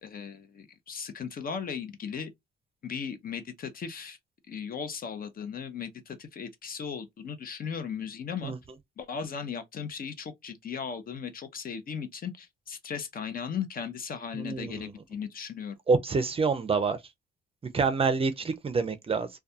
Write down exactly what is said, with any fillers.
eee, sıkıntılarla ilgili bir meditatif yol sağladığını, meditatif etkisi olduğunu düşünüyorum müziğin Hı ama hı. bazen yaptığım şeyi çok ciddiye aldığım ve çok sevdiğim için stres kaynağının kendisi haline de Hmm. gelebildiğini düşünüyorum. Obsesyon da var. Mükemmelliyetçilik mi demek lazım?